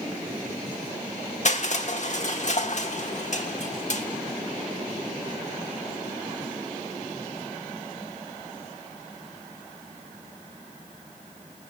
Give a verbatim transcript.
(no speech)